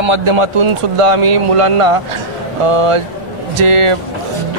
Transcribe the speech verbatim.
माध्यमातून सुद्धा आम्ही मुलांना जे